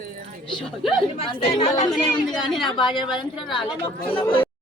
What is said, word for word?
ఉంది కానీ నా భార్య రాలేదు.